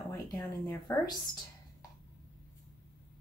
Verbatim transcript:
white down in there first.